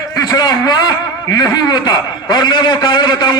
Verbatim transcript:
पिछड़ा हुआ नहीं होता। और मैं वो कारण बताऊंगा।